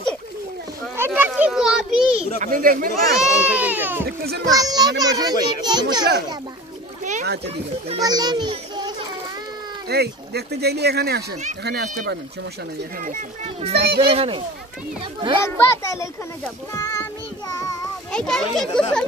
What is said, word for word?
এটা কি গোবি আপনি দেখবেন না দেখতেছেন না মানে সমস্যা আচ্ছা ঠিক আছে এই দেখতে চাইলে এখানে আসেন এখানে আসতে পারেন সমস্যা নেই এখানে আসেন আসবেন এখানে দেখবা তাহলে এখানে যাব আমি যাব এইখানে কি